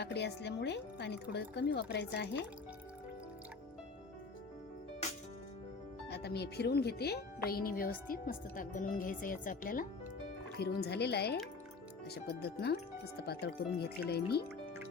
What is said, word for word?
काकडी असल्यामुळे पाणी थोडं कमी वापरायचं आहे. आता मी फिरवून घेते रईने व्यवस्थित. मस्त ताक बनवून घ्यायचं याचं आपल्याला. फिरवून झालेलं आहे. अशा पद्धतीनं मस्त पातळ करून घेतलेलं आहे मी.